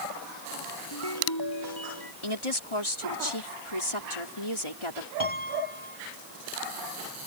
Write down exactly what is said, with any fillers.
In a discourse to the chief preceptor of music at the